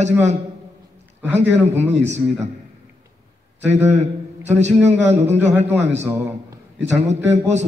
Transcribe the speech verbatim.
하지만 한계는 분명히 있습니다. 저희들 저는 십 년간 노동조 활동하면서 이 잘못된 버스